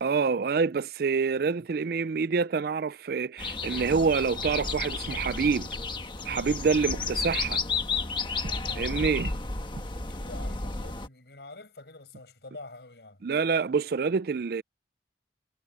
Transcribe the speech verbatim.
آه، أي بس رياضة الMMA ديّة أنا أعرف آه، إن هو لو تعرف واحد اسمه حبيب، حبيب ده اللي مكتسحها، فاهمني؟ م- انا عارفها كده بس مش متابعها قوي يعني. لا، لأ، بُص رياضة ال